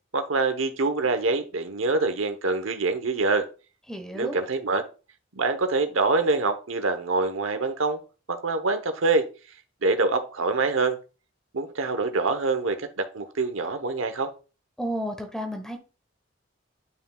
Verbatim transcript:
hoặc là ghi chú ra giấy để nhớ thời gian cần thư giãn giữa giờ. Nếu Hiểu. cảm thấy mệt, bạn có thể đổi nơi học như là ngồi ngoài ban công hoặc là quán cà phê để đầu óc thoải mái hơn. Muốn trao đổi rõ hơn về cách đặt mục tiêu nhỏ mỗi ngày không? Ồ, thực ra mình thấy